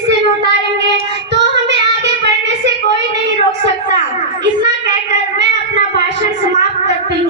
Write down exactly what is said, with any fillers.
से उतारेंगे तो हमें आगे बढ़ने से कोई नहीं रोक सकता। इतना कहकर मैं अपना भाषण समाप्त करती हूँ।